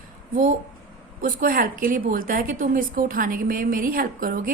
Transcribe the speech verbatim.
वो उसको हेल्प के लिए बोलता है कि तुम इसको उठाने के में मेरी हेल्प करोगे।